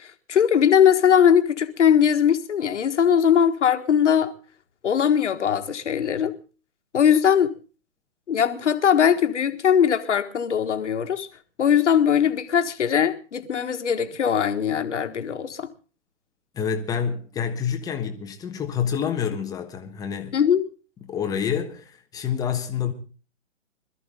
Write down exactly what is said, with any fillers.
Çünkü bir de mesela, hani, küçükken gezmişsin ya, insan o zaman farkında olamıyor bazı şeylerin. O yüzden ya, hatta belki büyükken bile farkında olamıyoruz. O yüzden, böyle, birkaç kere gitmemiz gerekiyor aynı yerler bile olsa. Evet, ben yani küçükken gitmiştim. Çok hatırlamıyorum zaten Hı hani hı. orayı. Şimdi aslında